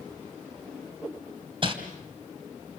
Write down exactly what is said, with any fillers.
(no speech)